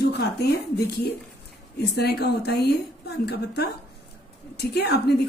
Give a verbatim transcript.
जो खाते हैं, देखिए इस तरह का होता है ये पान का पत्ता। ठीक है, आपने